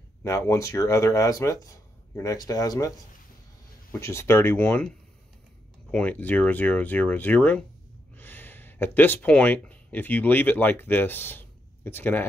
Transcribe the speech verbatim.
Now once your other azimuth, your next azimuth, which is thirty-one point zero zero zero zero. At this point, if you leave it like this, it's going to